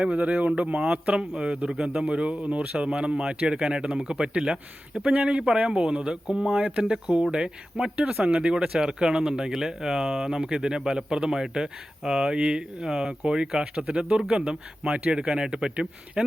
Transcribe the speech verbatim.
വിതറിയത് കൊണ്ട് മാത്രം ദുർഗന്ധം ഒരു നൂറ് ശതമാനം മാറ്റിയെടുക്കാനായിട്ട് നമുക്ക് പറ്റില്ല. ഇപ്പം ഞാൻ ഈ പറയാൻ പോകുന്നത് കുമ്മായത്തിൻ്റെ കൂടെ മറ്റൊരു സംഗതി കൂടെ ചേർക്കുകയാണെന്നുണ്ടെങ്കിൽ നമുക്കിതിനെ ഫലപ്രദമായിട്ട് ഈ കോഴി കാഷ്ടത്തിൻ്റെ ദുർഗന്ധം മാറ്റിയെടുക്കാനായിട്ട് പറ്റും.